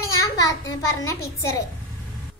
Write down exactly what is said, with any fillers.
ഞാൻ പറഞ്ഞ പിക്ചർ